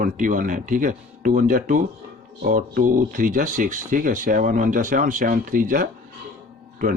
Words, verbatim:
Twenty one है, ठीक है। टू वन जा टू और टू थ्री जा सिक्स, ठीक है। सेवन वन जा सेवन, सेवन थ्री जा